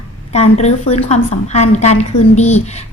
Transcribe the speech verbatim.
การรื้อฟื้นความสัมพันธ์การคืนดี